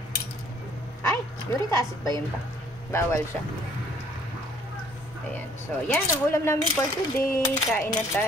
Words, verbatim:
Ay, uric acid ba yun pa? Bawal siya. Ayan. So, yan ang ulam namin for today. Kain na tayo.